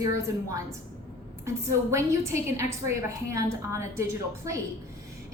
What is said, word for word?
zeros and ones. And so when you take an x-ray of a hand on a digital plate,